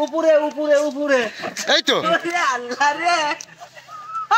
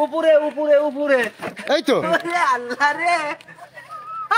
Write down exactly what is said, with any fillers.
উপরে উপরে উপরে এই তো আল্লাহ রে